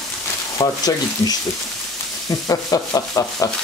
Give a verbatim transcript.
Hacca gitmişti.